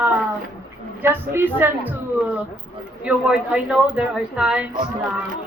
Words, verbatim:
Uh, just listen to your word. I know there are times na